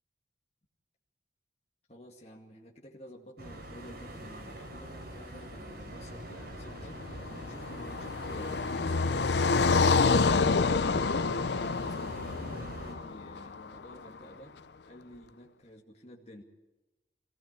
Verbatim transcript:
خلاص يا عم، احنا كده كده ظبطنا الخروجه بتاعت المصيف بتاع ستة. شوف نشوف مثلا واحد صاحبي على موضوع الغردقة ده، قال لي هناك هيظبط لنا الدنيا.